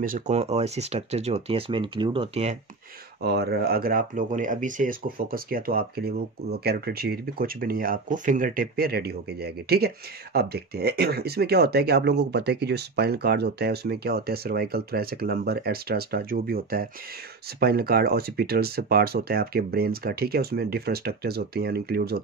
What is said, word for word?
में से ऐसी स्ट्रक्चर जो होती हैं इसमें इंक्लूड होती हैं। और अगर आप लोगों ने अभी से इसको फोकस किया तो आपके लिए वो, वो कैरोटिड शीट भी कुछ भी नहीं है, आपको फिंगर टिप पे रेडी होके जाएगी। ठीक है, अब देखते हैं इसमें क्या होता है कि आप लोगों को पता है कि जो स्पाइनल कार्ड होता है उसमें क्या होता है, cervical, thoracic, lumbar, extra extra जो भी होता है स्पाइनल कार्ड, ऑसिपिटल्स पार्ट्स होता है आपके ब्रेन्स का। ठीक है, उसमें डिफरेंट स्ट्रक्चर्स होती हैं, इंक्लूड्स होती